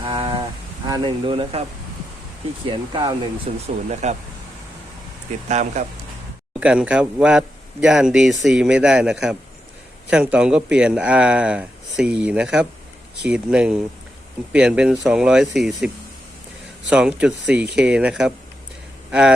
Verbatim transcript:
อาร์ อาร์ หนึ่ง ดูนะครับที่เขียนเก้าหนึ่งศูนย์ศูนย์นะครับติดตามครับดูกันครับวัดย่าน ดี ซี ไม่ได้นะครับช่างตองก็เปลี่ยน อาร์ สี่ นะครับขีดหนึ่งเปลี่ยนเป็น สองร้อยสี่สิบสองจุดสี่เค นะครับ